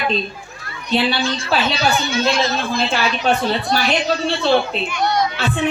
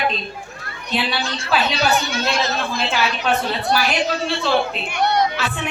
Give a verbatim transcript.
यांना मी पहिल्यापासून म्हणजे लग्न होण्याच्या आधीपासूनच माहेरकडूनच ओळखते असं